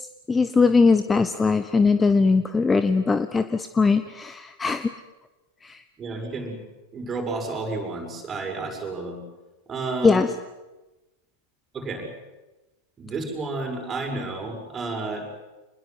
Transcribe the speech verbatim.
He's living his best life, and it doesn't include writing a book at this point. You know, he can girl boss all he wants. I I still love him. Um, Yes. okay, this one I know. Uh,